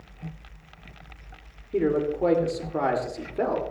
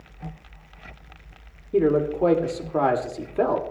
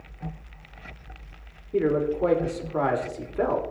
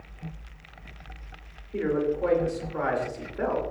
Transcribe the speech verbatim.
Peter looked quite as surprised as he felt